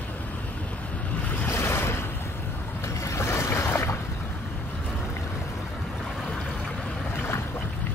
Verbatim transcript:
(no speech)